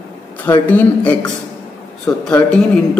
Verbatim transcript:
thirteen x. So thirteen into